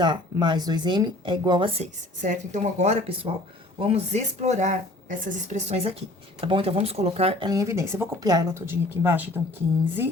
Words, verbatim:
A mais dois M é igual a seis, certo? Então, agora, pessoal, vamos explorar essas expressões aqui, tá bom? Então, vamos colocar ela em evidência. Eu vou copiar ela todinha aqui embaixo, então, quinze